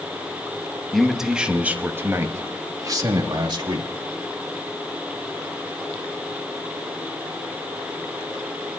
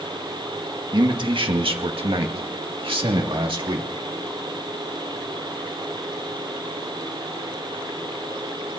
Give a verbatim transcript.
The invitation is for tonight. He sent it last week.